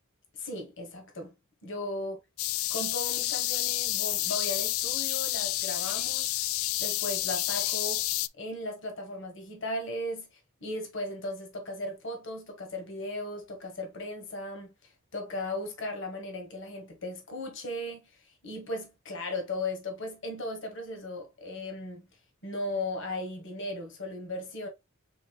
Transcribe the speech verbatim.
Sí, exacto. Yo compongo mis canciones, vo- voy al estudio, las grabamos, después las saco en las plataformas digitales y después entonces toca hacer fotos, toca hacer videos, toca hacer prensa, toca buscar la manera en que la gente te escuche y pues claro, todo esto, pues en todo este proceso em, no hay dinero, solo inversión.